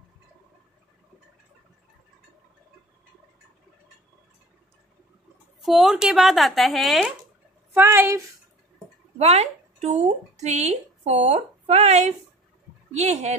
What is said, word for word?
Four के बाद आता है five. One two three four five, ये है